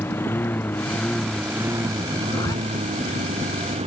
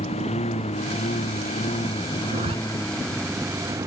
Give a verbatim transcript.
(no speech)